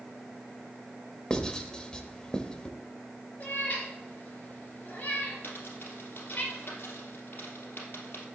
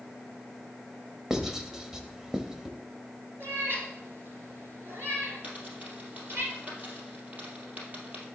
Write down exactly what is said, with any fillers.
(no speech)